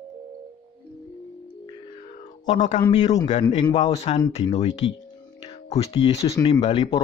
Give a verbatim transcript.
Ana kang mirunggan ing waosan dina iki. Gusti Yesus nimbali para